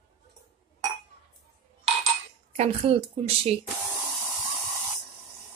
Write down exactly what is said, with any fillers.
كنخلط كلشي